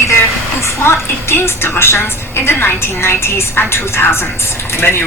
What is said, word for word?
leader who fought against the Russians in the nineteen nineties and two thousands. Many